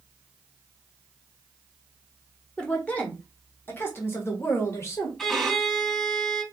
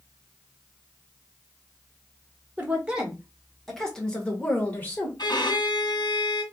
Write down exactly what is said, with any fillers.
But what then? The customs of the world are so...